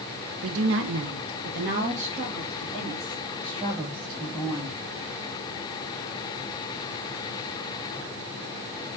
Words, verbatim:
We do not know, but the knowledge struggles within us, struggles to be born.